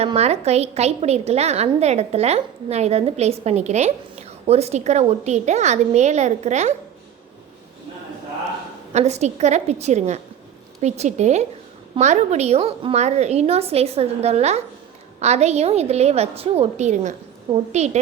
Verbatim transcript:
மர கை கைப்பிடி இருக்குல்ல அந்த இடத்துல நான் இதை வந்து ப்ளேஸ் பண்ணிக்கிறேன். ஒரு ஸ்டிக்கரை ஒட்டிட்டு அது மேலே இருக்கிற அந்த ஸ்டிக்கரை பிச்சிருங்க. பிச்சுட்டு மறுபடியும் மறு இன்னொரு ஸ்லைஸ் இருந்தால அதையும் இதிலே வச்சு ஒட்டிடுங்க. ஒட்டிட்டு